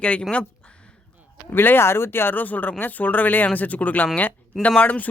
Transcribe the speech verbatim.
கிடைக்குங்க. விலை அறுபத்தி ஆறு ரூபா சொல்கிறோமுங்க. சொல்கிற விலையை அனுசரித்து கொடுக்கலாமுங்க. இந்த மாடும்